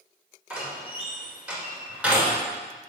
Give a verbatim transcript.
(no speech)